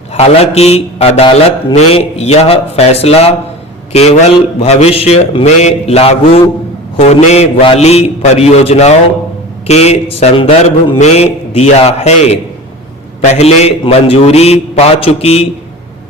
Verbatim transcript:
हालांकि अदालत ने यह फैसला केवल भविष्य में लागू होने वाली परियोजनाओं के संदर्भ में दिया है। पहले मंजूरी पा चुकी